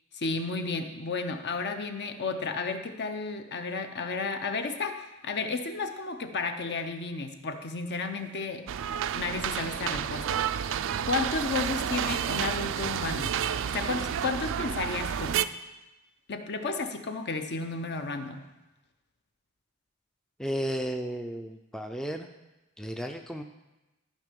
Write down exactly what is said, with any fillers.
Sí, muy bien. Bueno, ahora viene otra. A ver qué tal. A ver, a, a ver, a, a ver esta. A ver, esta es más como que para que le adivines, porque sinceramente nadie se sabe esta respuesta. ¿Cuántos huevos tiene un adulto humano? O sea, ¿cuántos, cuántos pensarías tú? Le, le puedes así como que decir un número random. Eh, a ver, yo diría que como